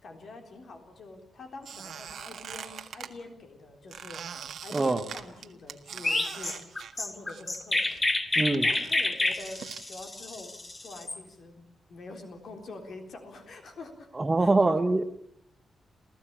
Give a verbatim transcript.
感觉还挺好的，就他当时好像是 I B M I B M 给的，就是 I B M 赞助的，就是赞助的这个课程。嗯。然后我觉得学完之后出来其实没有什么工作可以找。哦，你